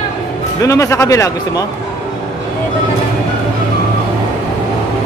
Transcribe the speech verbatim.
Doon naman sa kabila, gusto mo?